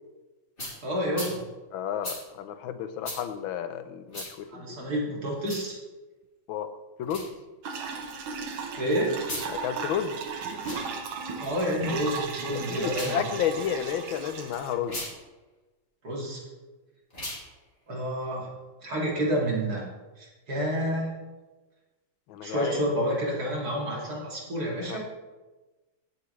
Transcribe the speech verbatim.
اه يابا. اه انا بحب بصراحه ال- المشوي في على البيت. صينية بطاطس. و- في رز. ايه؟ اكلت رز. اه يا ابني رز. الاكله دي يا باشا لازم معاها رز. رز. اه حاجة كده من، ياه. انا شوية جعان. شوربة بقى كده كمان معاهم عسل عصفور يا باشا.